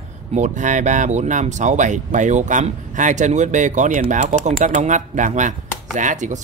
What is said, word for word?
một, hai, ba, bốn, năm, sáu, bảy, bảy ổ cắm, hai chân u ét bê có điền báo, có công tắc đóng ngắt đàng hoàng. Giá chỉ có